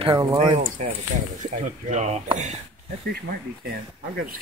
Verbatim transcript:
Pound line. Nails have a kind of a tight jaw. That fish might be ten. I've got a